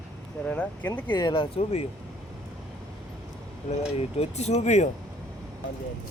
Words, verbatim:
సరేనా? కిందకి ఇలా చూపి, ఇలా ఇటు వచ్చి చూపి.